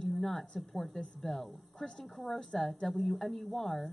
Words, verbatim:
do not support this bill. Kristen Carosa, W M U R.